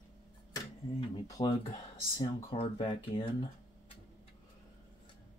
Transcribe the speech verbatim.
Okay, let me plug sound card back in.